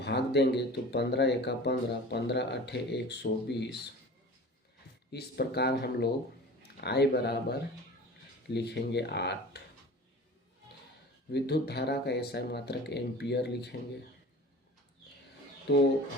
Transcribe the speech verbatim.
भाग देंगे तो पंद्रह एका पंद्रह, पंद्रह अठे एक सौ बीस। इस प्रकार हम लोग आई बराबर लिखेंगे आठ। विद्युत धारा का एसआई मात्रक एम्पियर लिखेंगे। तो